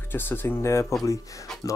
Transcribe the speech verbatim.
just sitting there, probably not